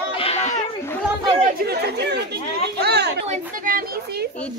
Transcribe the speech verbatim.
Instagram, Isis?